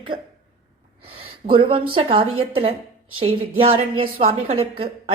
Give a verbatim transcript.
குருவம்ச காவியத்தில் ஸ்ரீ வித்யாரண்ய சுவாமிகளுக்கு